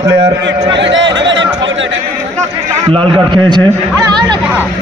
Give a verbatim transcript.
Player লাল card খেয়েছে।